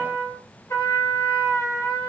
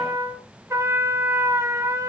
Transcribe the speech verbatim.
(no speech)